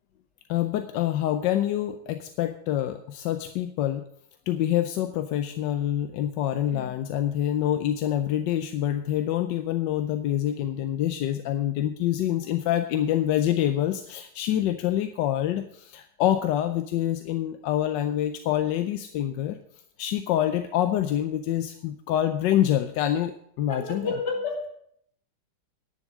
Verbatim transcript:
Uh, but uh, how can you expect uh, such people to behave so professional in foreign lands and they know each and every dish, but they don't even know the basic Indian dishes and Indian cuisines? In fact, Indian vegetables, she literally called okra, which is in our language called lady's finger. She called it aubergine, which is called brinjal. Can you imagine that?